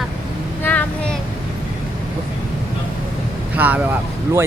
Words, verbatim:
งามแฮงถ่าแบบว่ารวย